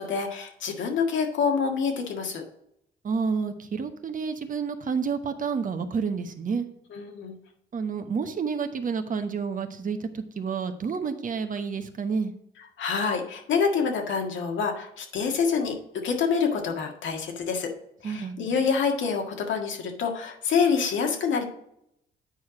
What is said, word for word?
で自分の傾向も見えてきます。ああ、記録で自分の感情パターンがわかるんですね。うん、あの、もしネガティブな感情が続いた時は、どう向き合えばいいですかね？はい。ネガティブな感情は否定せずに受け止めることが大切です。ああ、理由や背景を言葉にすると整理しやすくなり